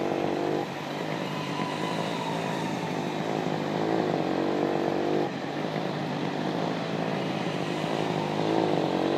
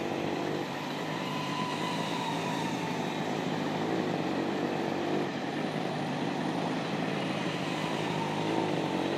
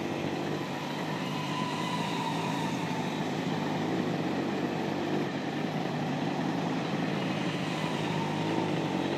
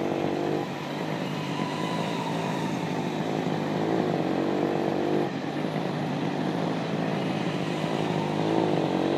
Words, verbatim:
(no speech)